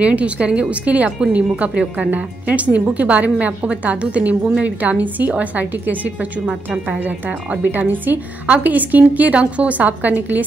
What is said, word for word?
Ingredient use करेंगे उसके लिए आपको नींबू का प्रयोग करना है। फ्रेंड्स, नींबू के बारे में मैं आपको बता दूं तो नींबू में विटामिन सी और साइट्रिक एसिड प्रचुर मात्रा में पाया जाता है और विटामिन सी आपके स्किन के रंग को साफ करने के लिए